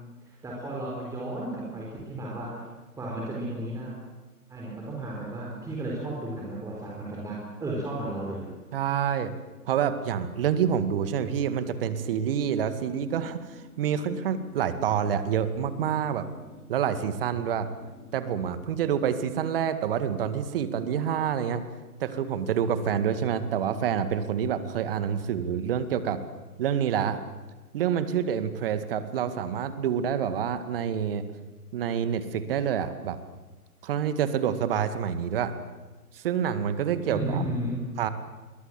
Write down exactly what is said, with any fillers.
แต่พอเราย้อนกลับไปที่มาว่ากว่ามันจะมีตรงนี้นะไอ้มันต้องหาว่าพี่ก็เลยชอบดูหนังประวัติศาสตร์ต่างๆเออชอบเหมือนเราเลยใช่เพราะแบบอย่างเรื่องที่ผมดูใช่ไหมพี่มันจะเป็นซีรีส์แล้วซีรีส์ก็มีค่อนข้างหลายตอนแหละเยอะมากๆแบบแล้วหลายซีซั่นด้วยแต่ผมอ่ะเพิ่งจะดูไปซีซั่นแรกแต่ว่าถึงตอนที่สี่ตอนที่ห้าอะไรเงี้ยแต่คือผมจะดูกับแฟนด้วยใช่ไหมแต่ว่าแฟนอ่ะเป็นคนที่แบบเคยอ่านหนังสือเรื่องเกี่ยวกับเรื่องนี้ละเรื่องมันชื่อ The Empress ครับเราสามารถดูได้แบบว่าในใน Netflix ได้เลยอ่ะแบบค่อนข้างที่จะสะดวกสบายสมัยนี้ด้วยซึ่งหนังมันก็จะเกี่ยวกับพระ